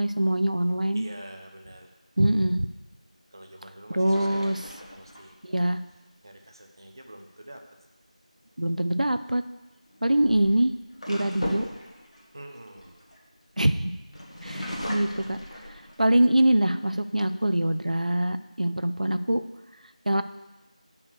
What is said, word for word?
semuanya online. Iya benar. Mm-mm. Kalau zaman dulu terus iya nyari kasetnya aja belum tentu dapat. Belum tentu dapat. Paling ini di radio. Gitu Kak. Paling ini lah masuknya aku Lyodra, yang perempuan aku yang